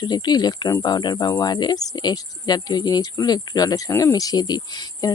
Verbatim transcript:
একটু electron powder বা ORS এই জাতীয় জিনিসগুলো একটু জলের সঙ্গে মিশিয়ে দিই।